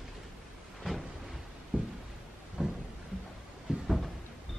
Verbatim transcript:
(no speech)